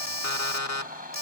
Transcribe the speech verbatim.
(no speech)